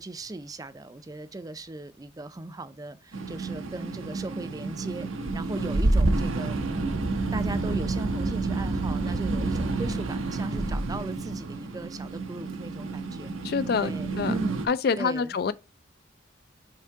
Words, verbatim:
去试一下的。我觉得这个是一个很好的，就是跟这个社会连接，然后有一种这个大家都有相同兴趣爱好，那就有一种归属感，像是找到了自己的一个小的 group 那种感觉。是的，嗯，而且它的种类